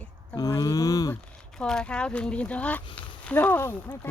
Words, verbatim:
ต่อยพอเท้าถึงดินแล้วโล่ง